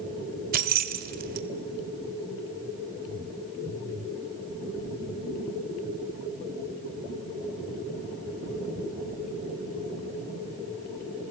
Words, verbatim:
(no speech)